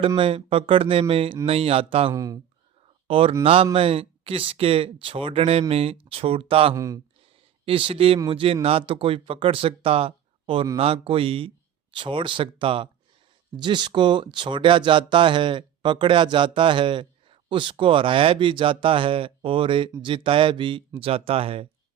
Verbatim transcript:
में पकड़ने में नहीं आता हूँ और ना मैं किसके छोड़ने में छोड़ता हूँ, इसलिए मुझे ना तो कोई पकड़ सकता और ना कोई छोड़ सकता। जिसको छोड़ा जाता है, पकड़ा जाता है, उसको हराया भी जाता है और जिताया भी जाता है।